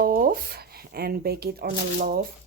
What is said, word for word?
loaf and bake it on a loaf.